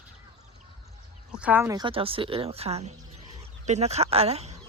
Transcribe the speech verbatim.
มะขามนี่เขาจะซื้อเลยมะขามเป็นราคาอะไร